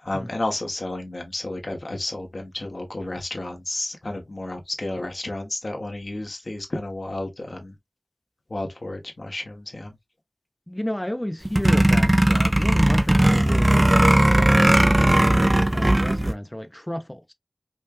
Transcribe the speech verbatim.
um, and also selling them. So like I've I've sold them to local restaurants, kind of more upscale restaurants that want to use these kind of wild um, wild forage mushrooms. Yeah. You know, I always hear that uh, the only mushrooms that are really good at uh, restaurants are like truffles.